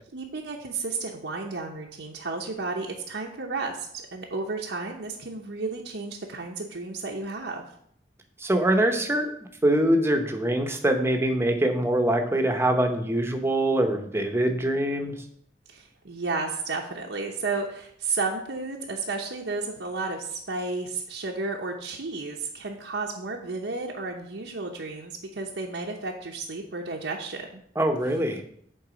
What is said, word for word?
Keeping a consistent wind down routine tells your body it's time for rest, and over time, this can really change the kinds of dreams that you have. So, are there certain foods or drinks that maybe make it more likely to have unusual or vivid dreams? Yes, definitely. So, some foods, especially those with a lot of spice, sugar, or cheese, can cause more vivid or unusual dreams because they might affect your sleep or digestion. Oh, really?